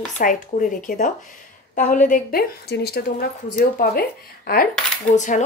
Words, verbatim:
side করে রেখে দাও, তাহলে দেখবে জিনিসটা তোমরা খুঁজেও পাবে আর গোছানো